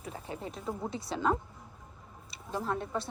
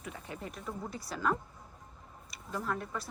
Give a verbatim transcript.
একটু দেখাই ভাই, এটা তো বুটিক্সের না, একদম হান্ড্রেড পার্সেন্ট